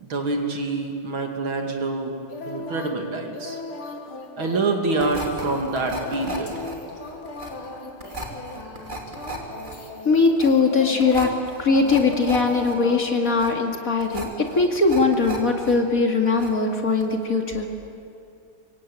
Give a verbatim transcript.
Da Vinci, Michelangelo, incredible times. I love the art from that period. Me too, the sheer act- creativity and innovation are inspiring. It makes you wonder what will be remembered for in the future.